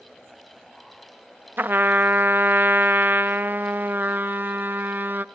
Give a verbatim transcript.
(no speech)